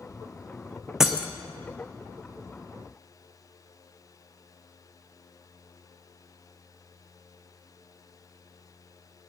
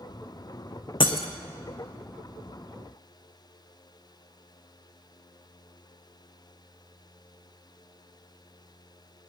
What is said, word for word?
(no speech)